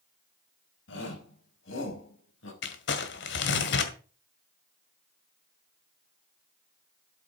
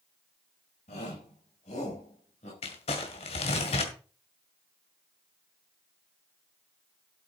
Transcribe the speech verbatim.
(no speech)